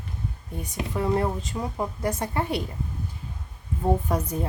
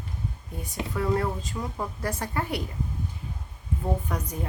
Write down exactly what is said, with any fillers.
Esse foi o meu último ponto dessa carreira. Vou fazer